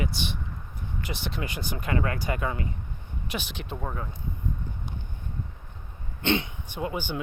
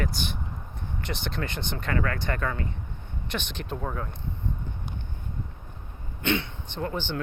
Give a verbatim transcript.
It's just to commission some kind of ragtag army, just to keep the war going. So what was the